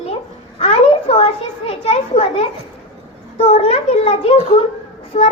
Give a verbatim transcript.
आणि सोळाशे सेहेचाळीस मध्ये तोरणा किल्ला जिंकून